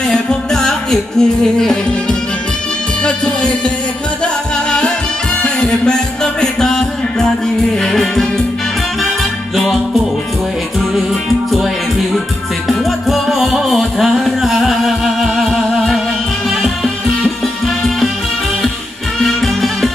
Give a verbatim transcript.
ให้ผมรักอีกทีก็ช่วยเสกคาถาให้แฟนต้องไม่ตายประณีหลวงปู่ช่วยทีช่วยทีสิทธิ์วัดโพธาราม